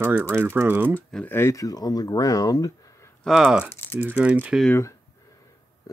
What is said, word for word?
target right in front of him, and H is on the ground. Ah, he's going to